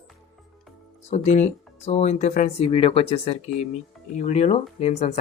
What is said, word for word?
so దీని so ఇంతే friends, ఈ వీడియోకి వచ్చేసరికి మీ ఈ వీడియోలో నేమ్స్ అండ్